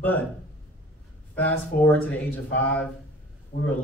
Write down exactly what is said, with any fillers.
But fast forward to the age of five, we were